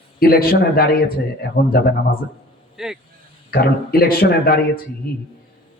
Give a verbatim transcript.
ইলেকশনে দাঁড়িয়েছে, এখন যাবে নামাজে। ঠিক, কারণ ইলেকশনে দাঁড়িয়েছি